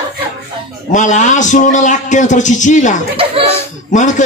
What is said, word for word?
Malah suluna laki yang tercicilan. Mana